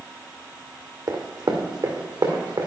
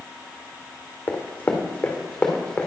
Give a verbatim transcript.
(no speech)